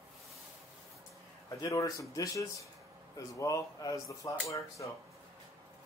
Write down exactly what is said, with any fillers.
I did order some dishes as well as the flatware, so